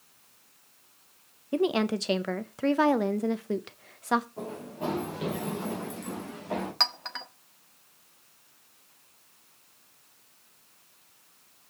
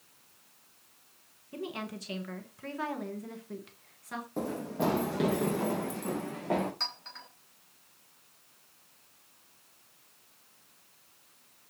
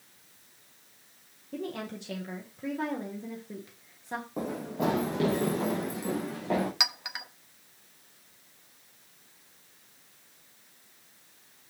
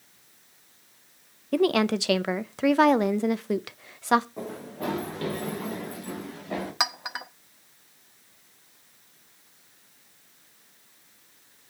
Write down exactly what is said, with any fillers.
In the antechamber, three violins and a flute softly.